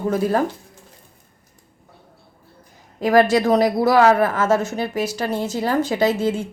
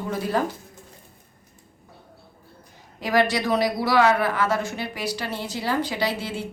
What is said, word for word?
গুঁড়ো দিলাম। এবার যে ধনে গুঁড়ো আর আদা রসুনের পেস্টটা নিয়েছিলাম সেটাই দিয়ে দিচ্ছি।